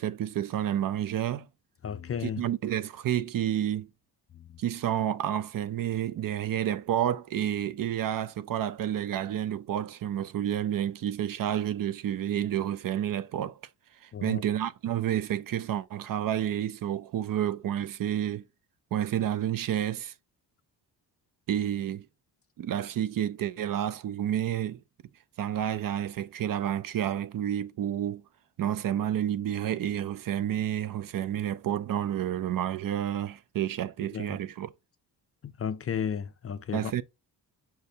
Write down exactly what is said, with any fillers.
et puis ce sont les mangeurs Ok. qui sont des esprits qui, qui sont enfermés derrière des portes et il y a ce qu'on appelle les gardiens de porte, si je me souviens bien, qui se chargent de surveiller, de refermer les portes. Oh, Maintenant, on veut effectuer son travail et il se retrouve coincé, coincé dans une chaise et la fille qui était là, Suzume, s'engage à effectuer l'aventure avec lui pour non seulement le libérer et refermer, refermer les portes dont le, le mangeur s'est échappé, ce genre de choses. ok, ok. Bon. Assez,